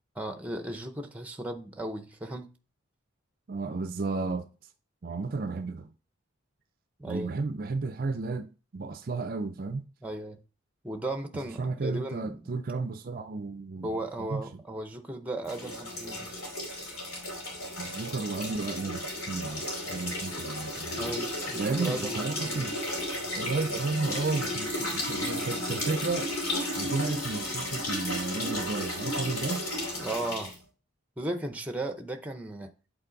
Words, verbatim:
اه الجوكر تحسه راب قوي، فاهم. اه بالظبط. وعامة انا بحب ده، يعني ايوه بحب بحب الحاجة اللي هي بأصلها قوي، فاهم. ايوه أيوة. وده بس مش مثلا معنى كده ان انت تقريبا. تقول كلام بسرعة هو وما هو تفهمش. هو الجوكر ده اقدم حد فيهم. الجوكر وقبله أقدم بكتير قبل الجوكر عامة. ايوه الجوكر لأن اقدم. أنت عارف أصلا الراب أهم أه بس بس كانت الفكرة بدأت من حتة الراب الرايق، عارف الراب ده؟ اه ده كان شراء، ده كان